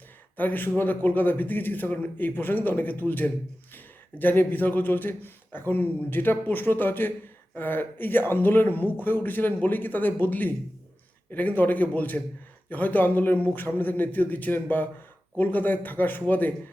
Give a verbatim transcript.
তারা কি শুধুমাত্র কলকাতা ভিত্তিক চিকিৎসা করেন? এই প্রশ্ন কিন্তু অনেকে তুলছেন, জানিয়ে বিতর্ক চলছে। এখন যেটা প্রশ্ন তা হচ্ছে এই যে আন্দোলনের মুখ হয়ে উঠেছিলেন বলেই কি তাদের বদলি? এটা কিন্তু অনেকে বলছেন যে হয়তো আন্দোলনের মুখ সামনে থেকে নেতৃত্ব দিচ্ছিলেন বা কলকাতায় থাকার সুবাদে